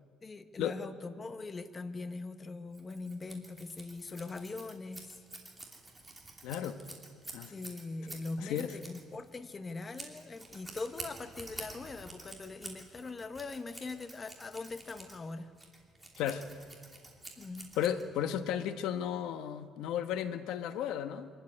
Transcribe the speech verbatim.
Sí, Lo- los automóviles también es otro buen invento que se hizo, los aviones, claro, ah, eh, los así medios de es. transporte en general, eh, y todo a partir de la rueda, porque cuando le inventaron la rueda, imagínate a, a dónde estamos ahora. Claro. Mm. Por, e- por eso está el dicho no, no volver a inventar la rueda, ¿no?